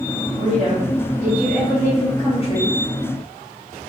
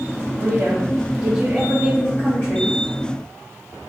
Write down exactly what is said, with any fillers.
Leo, did you ever leave the country?